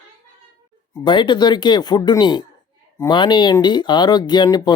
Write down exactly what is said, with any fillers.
బయట దొరికే ఫుడ్ని మానేయండి, ఆరోగ్యాన్ని పొందండి.